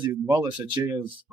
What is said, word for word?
відбувалося через